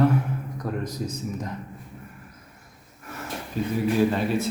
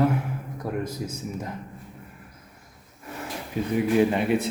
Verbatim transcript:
걸을 수 있습니다. 비둘기의 날개체